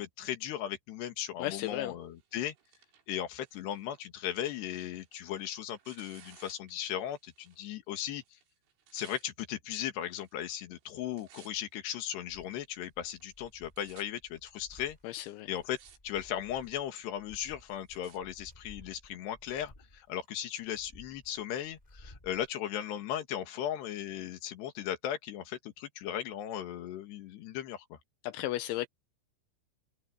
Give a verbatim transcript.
être très dur avec nous-mêmes sur un Ouais, c'est vrai, hein. moment, heu, T et en fait, le lendemain, tu te réveilles et tu vois les choses un peu de d'une façon différente et tu te dis aussi c'est vrai que tu peux t'épuiser, par exemple, à essayer de trop corriger quelque chose sur une journée. Tu vas y passer du temps, tu vas pas y arriver, tu vas être frustré Ouais, c'est vrai. et en fait, tu vas le faire moins bien au fur et à mesure. Enfin, tu vas avoir les esprits l'esprit moins clair. Alors que si tu laisses une nuit de sommeil, heu, là, tu reviens le lendemain et tu es en forme et c'est bon, tu es d'attaque et en fait, le truc, tu le règles en, heu, u une demi heure, quoi. Après, ouais, c'est vrai